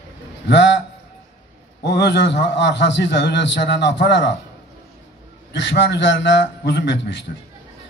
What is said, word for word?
ve o öz öz arkasıyla öz öz şeylerini apararak düşman üzerine hücum etmiştir.